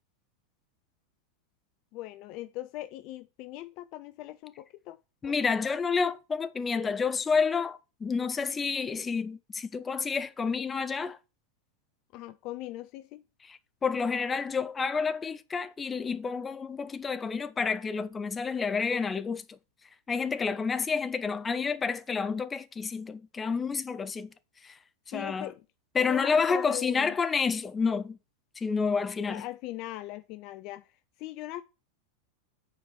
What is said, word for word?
Bueno, entonces, ¿y, y pimienta también se le echa un poquito? ¿O Mira, no? yo no le pongo pimienta, yo suelo, no sé si, si, si tú consigues comino allá, Ajá, comino, sí, sí. por lo general yo hago la pizca y, y pongo un poquito de comino para que los comensales le agreguen al gusto. Hay gente que la come así, hay gente que no. A mí me parece que le da un toque exquisito, queda muy sabrosita. O sea, Fíjate, pero no yo la vas a cocinar con eso, no, sino al final. a- al final, al final ya. Sí, yo una